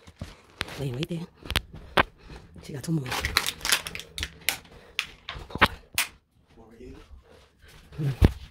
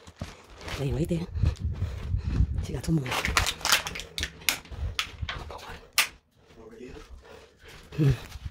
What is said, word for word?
Anyway then, she got two more. Mm.